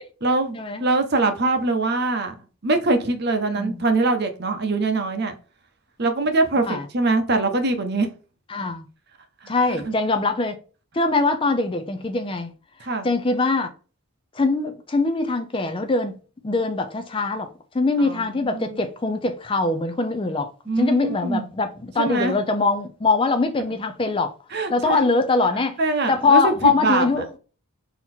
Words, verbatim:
แล้วใช่ไหมแล้วสารภาพเลยว่าไม่เคยคิดเลยตอนนั้นตอนที่เราเด็กเนาะอายุน้อยๆเนี่ยเราก็ไม่ได้ perfect ใช่ค่ะไหมแต่เราก็ดีกว่านี้ อ่าใช่แจงยอมรับเลยเชื่อไหมว่าตอนเด็กๆแจงคิดยังไงค่ะแจงคิดว่าฉันฉันไม่มีทางแก่แล้วเดินเดินแบบช้าๆหรอกฉันไม่อ๋มีทางที่แบบจะอเจ็บคงเจ็บเข่าเหมือนคนอื่นหรอกอืฉันจะไม่แบบแบบมแบบตอนใช่ไหมเด็กๆเราจะมองมองว่าเราไม่เป็นมีทางเป็นหรอกเราต้อง ใช่ alert ตลอดแน่แป้งอะแต่พอรู้สึกผิดพอมาถึงอายุบาปอะ